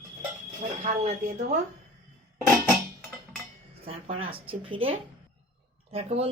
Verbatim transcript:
এবার ঢাকনা দিয়ে দেবো, তারপর আসছি ফিরে। দেখো